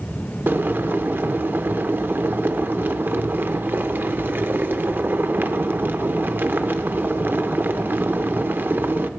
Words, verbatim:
(no speech)